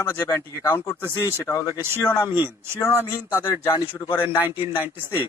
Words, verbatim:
আমরা যে ব্যান্ডটিকে কাউন্ট করতেছি সেটা হলো কি শিরোনামহীন। শিরোনামহীন তাদের জার্নি শুরু করে নাইনটিন নাইনটি সিক্স।